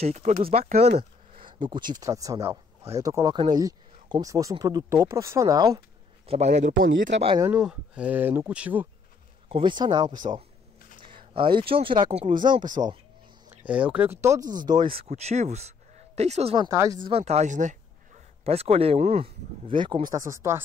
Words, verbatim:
aí que produz bacana no cultivo tradicional. Aí eu tô colocando aí como se fosse um produtor profissional, trabalhando em hidroponia e trabalhando é, no cultivo convencional, pessoal. Aí deixa eu tirar a conclusão, pessoal. É, eu creio que todos os dois cultivos têm suas vantagens e desvantagens, né? Para escolher um, ver como está a sua situação.